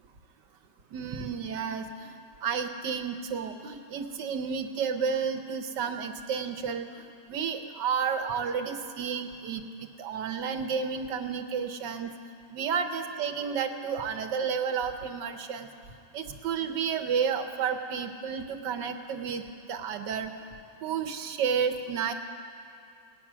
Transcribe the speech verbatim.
Mm, yes, I think so. It's inevitable to some extent. We are already seeing it with online gaming communications. We are just taking that to another level of immersion. It could be a way for people to connect with the other who shares nice